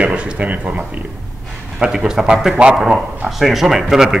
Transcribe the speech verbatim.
il sistema informativo. Infatti questa parte qua però ha senso metterla perché